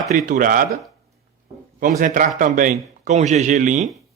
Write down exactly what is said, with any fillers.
triturada. Vamos entrar também com o gergelim.